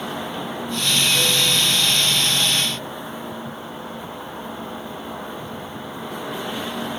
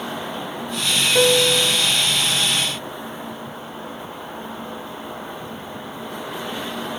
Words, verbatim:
(no speech)